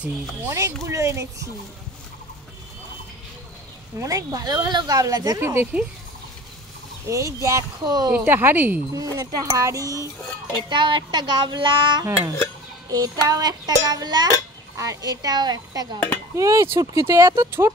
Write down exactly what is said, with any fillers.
অনেকগুলো এনেছি, অনেক ভালো ভালো গাবলা। দেখি দেখি, এই দেখো এটা হাড়ি, হুম এটা হাড়ি, এটাও একটা গাবলা, হ্যাঁ এটাও একটা গাবলা, আর এটাও একটা গাবলা। এই ছুটকি তো এত ছোট